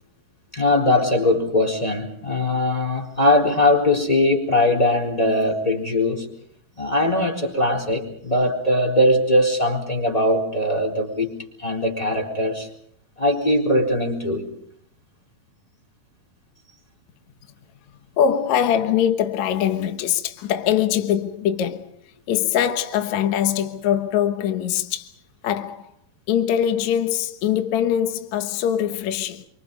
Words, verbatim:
Uh, that's a good question. Uh, I'd have to say Pride and uh, Prejudice. Uh, I know it's a classic, but uh, there's just something about uh, the wit and the characters I keep returning to. Oh, I had met the Pride and Prejudice. The Elizabeth Bennet is such a fantastic protagonist. Her intelligence, independence are so refreshing.